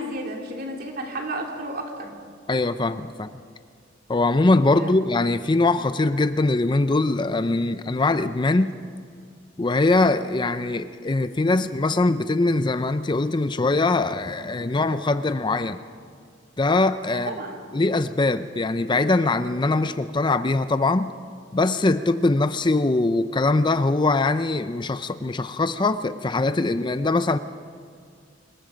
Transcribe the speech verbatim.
زيادة، مش هيجيلنا نتيجة هنحلل أكتر وأكتر. ايوه فاهمك فاهم. هو عموما برضو يعني في نوع خطير جدا اليومين دول آه، من انواع الادمان، وهي يعني إن في ناس مثلا بتدمن زي ما انت قلت من شويه آه، نوع مخدر معين. ده آه، طبعا. ليه اسباب، يعني بعيدا عن ان انا مش مقتنع بيها طبعا، بس الطب النفسي والكلام ده هو يعني مشخص- مشخصها في في حالات الادمان ده مثلا.